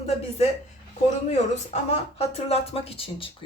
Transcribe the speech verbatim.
da bize korunuyoruz ama hatırlatmak için çıkıyor.